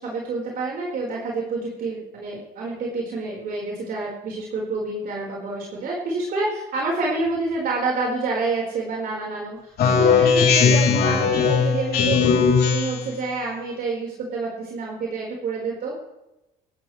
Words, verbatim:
সবাই চলতে পারে না। কেউ দেখা যায় প্রযুক্তির মানে অনেকটাই পেছনে রয়ে গেছে। যারা বিশেষ করে প্রবীণ যারা বা বয়স্কদের। বিশেষ করে আমার ফ্যামিলির মধ্যে যে দাদা-দাদু যারাই আছে বা নানা-নানু তো এদের যেমন আমি নিজে যদি আমি বলি উনি হচ্ছে যে, "আমি এটা ইউজ করতে পারতেছি না। আমাকে এটা একটু করে দে তো।"